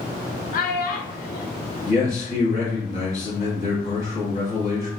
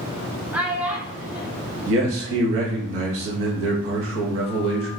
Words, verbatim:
Yes, he recognized them in their partial revelation.